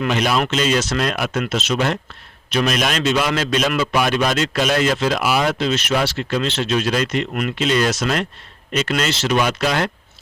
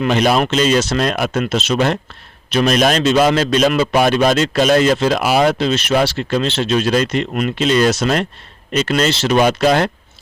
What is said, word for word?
महिलाओं के लिए यह समय अत्यंत शुभ है। जो महिलाएं विवाह में विलंब, पारिवारिक कलह या फिर आत्मविश्वास की कमी से जूझ रही थी, उनके लिए यह समय एक नई शुरुआत का है।